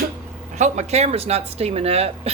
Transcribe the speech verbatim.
I hope my camera's not steaming up.